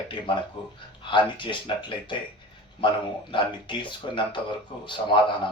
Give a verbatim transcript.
మనకు హాని చేసినట్లయితే మనము దాన్ని తీర్చుకున్నంత వరకు సమాధానం